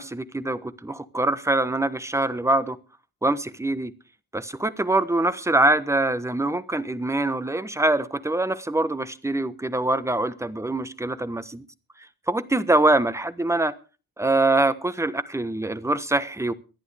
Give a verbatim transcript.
نفسي ليه كده، وكنت باخد قرار فعلًا إن أنا آجي الشهر اللي بعده وأمسك إيدي، بس كنت برضه نفس العادة زي ما يكون كان إدمان والّا إيه مش عارف، كنت بالاقي نفسي برضه باشتري وكده وأرجع أقول طب وإيه المشكلة، طب ما أسيب. فكنت في دوّامة لحد ما أنا آآ كتر الأكل ال الغير صحّي